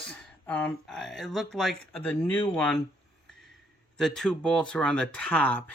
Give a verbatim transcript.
um, it looked like the new one, the two bolts are on the top.